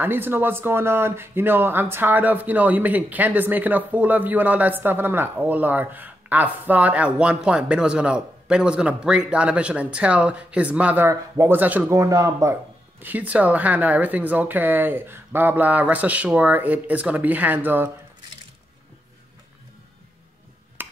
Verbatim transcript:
I need to know what's going on. You know, I'm tired of, you know, you making Candace making a fool of you and all that stuff. And I'm like, oh Lord, I thought at one point Benny was gonna Benny was gonna break down eventually and tell his mother what was actually going on, but he tell Hannah everything's okay, blah blah. Rest assured, it, it's gonna be handled.